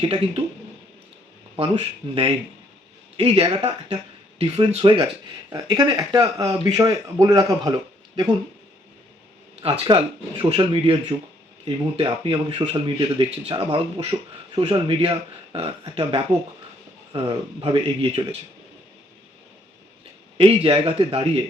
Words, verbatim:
সেটা কিন্তু মানুষ নেয়নি। এই জায়গাটা একটা ডিফারেন্স হয়ে গেছে। এখানে একটা বিষয় বলে রাখা ভালো, দেখুন আজকাল সোশ্যাল মিডিয়ার যুগ, এই মুহূর্তে আপনি আমাকে সোশ্যাল মিডিয়াতে দেখছেন, সারা ভারতবর্ষ সোশ্যাল মিডিয়া একটা ব্যাপক ভাবে এগিয়ে চলেছে। এই জায়গাতে দাঁড়িয়ে